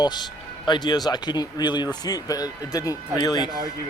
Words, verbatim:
ideas that I couldn't really refute, but it, it didn't really